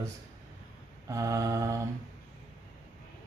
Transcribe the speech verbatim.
Um,